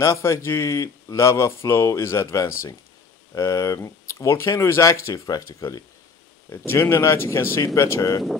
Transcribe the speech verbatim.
Naafaqji lava flow is advancing. Um, volcano is active practically. Uh, during the night you can see it better.